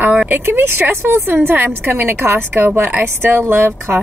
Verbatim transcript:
hour. It can be stressful sometimes coming to Costco, but I still love Costco.